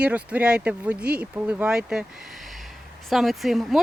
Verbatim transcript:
І розтворяєте в воді і поливаєте саме цим.